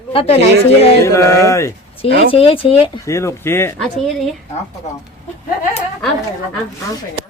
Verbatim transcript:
ก็ตัวไหนชี้เลยตัวไหนชี้ชี้ชี้ชี้ลูกชี้เอาชี้ดิเอาเอาเอาเอา